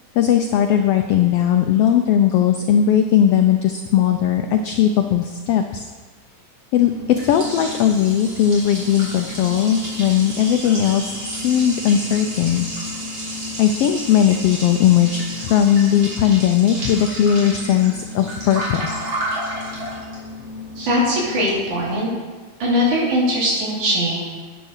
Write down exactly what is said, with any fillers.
because I started writing down long term goals and breaking them into smaller, achievable steps. It, it felt like a way to regain control when everything else seemed uncertain. I think many people emerged from the pandemic with a clearer sense of purpose. That's a great point. Another interesting change